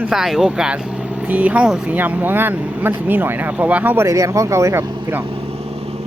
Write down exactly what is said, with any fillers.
สายโอกาสที่เฮาสิยำหัวงานมันสิมีหน่อยนะครับเพราะว่าเฮาบ่ได้เรียนของเก่าเลยครับพี่น้อง